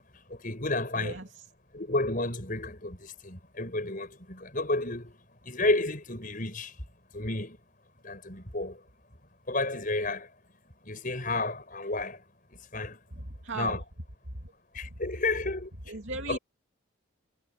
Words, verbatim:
Okay, good and fine. Yes. Everybody want to break out of this thing. Everybody want to break out. Nobody. It's very easy to be rich to me than to be poor. Poverty is very hard. You say how and why. It's fine. How? Now, It's very